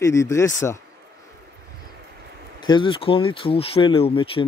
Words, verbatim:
დიდი დღესა. თეზვის ქონით უშველეო მე